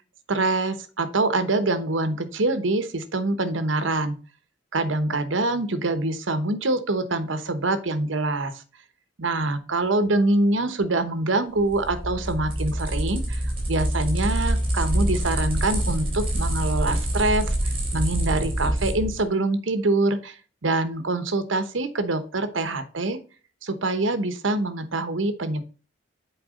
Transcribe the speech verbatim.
stres, atau ada gangguan kecil di sistem pendengaran. Kadang-kadang juga bisa muncul tuh tanpa sebab yang jelas. Nah, kalau dengingnya sudah mengganggu atau semakin sering, biasanya kamu disarankan untuk mengelola stres, menghindari kafein sebelum tidur, dan konsultasi ke dokter T H T supaya bisa mengetahui penyebab.